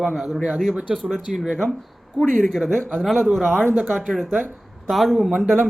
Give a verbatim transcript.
அதனுடைய அதிகபட்ச சுழற்சியின் வேகம் கூடியிருக்கிறது. அதனால் அது ஒரு ஆழ்ந்த காற்றழுத்த தாழ்வு மண்டலம்